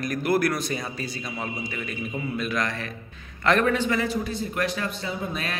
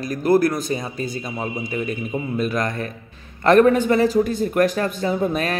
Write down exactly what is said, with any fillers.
दो दिनों से यहाँ तेजी का माहौल बनते हुए देखने को मिल रहा है। आगे बढ़ने से पहले छोटी सी रिक्वेस्ट है, आपसे चैनल पर नया